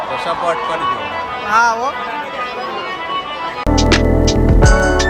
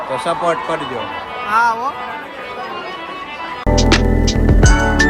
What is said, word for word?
Support કરજો. હા હો.